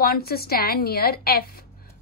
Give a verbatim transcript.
wants to stand near F.